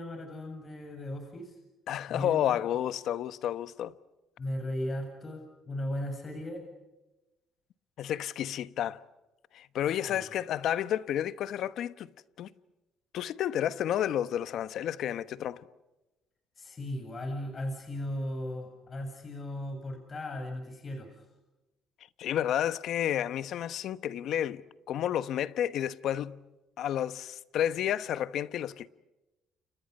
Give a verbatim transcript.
maratón de, de Office. Oh, a Viéndola, gusto, a gusto, a gusto. me reí harto, una buena serie. Es exquisita. Pero oye, ¿sabes qué? Sí. Andaba viendo el periódico hace rato y tú, tú, tú sí te enteraste, ¿no? De los, de los aranceles que metió Trump. Sí, igual han sido, han sido portada de noticieros. Sí, verdad, es que a mí se me hace increíble el cómo los mete y después a los tres días se arrepiente y los quita.